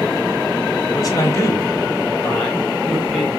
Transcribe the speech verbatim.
What should I do? Uh, it, it,